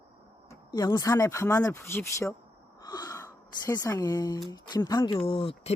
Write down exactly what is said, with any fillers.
영산의 밤하늘 보십시오. 세상에 김판규 대